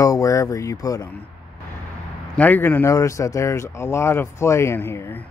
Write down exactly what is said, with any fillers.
go wherever you put them. Now you're going to notice that there's a lot of play in here.